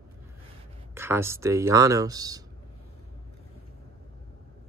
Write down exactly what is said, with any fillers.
Castellanos.